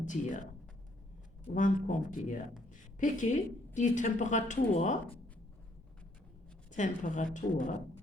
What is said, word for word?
dir. Wann kommt ihr? Peki die Temperatur, Temperatur